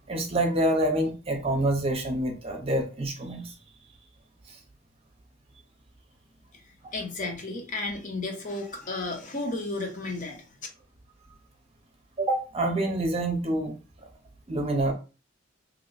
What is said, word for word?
It's like they are having a conversation with uh, their instruments. Exactly. And Indie folk, uh, who do you recommend there? I've been listening to Lumina.